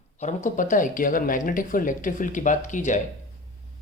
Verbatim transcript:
और हमको पता है कि अगर मैग्नेटिक फील्ड इलेक्ट्रिक फील्ड की बात की जाए